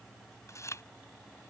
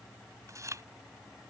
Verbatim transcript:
(no speech)